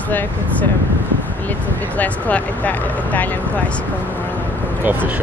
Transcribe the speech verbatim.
Like it's a little bit less cla Ita Italian classical, more like a coffee shop.